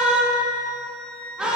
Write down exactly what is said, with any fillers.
(no speech)